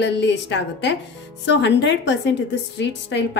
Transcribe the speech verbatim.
ಅಲ್ಲಿ ಎಷ್ಟಾಗುತ್ತೆ. So hundred percent ಇದು ಸ್ಟ್ರೀಟ್ ಸ್ಟೈಲ್